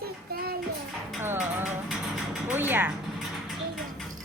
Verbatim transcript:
Oo. Kuya.